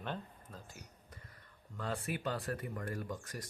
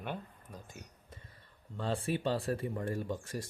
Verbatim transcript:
નથી. માસી પાસેથી મળેલ બક્ષિસ